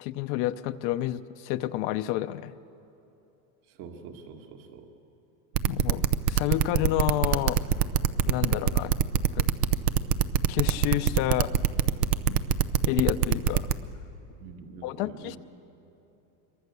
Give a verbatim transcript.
的に取り扱ってるお店とかもありそうだよね。そうそうそうそうそう。もうサブカルのなんだろうな、結集したエリアというか、うん、オタ気質